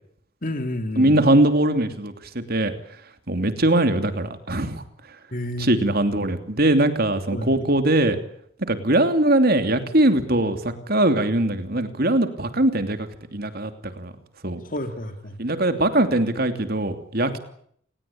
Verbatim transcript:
うんうんうん。みんなハンドボール部に所属してて、もうめっちゃうまいのよ、だから。へ地域のハンドボールやって。で、なんかその高え。校で、なんかグラウンドがね、野球部とサッカー部がいるんだけど、なんかグラウンドバカみたいにでかくて田舎だったから、そう。はいはいはい。田舎でバカみたいにでかいけど、野球